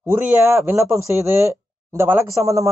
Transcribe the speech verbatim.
உரிய விண்ணப்பம் செய்து இந்த வழக்கு சம்பந்தமாக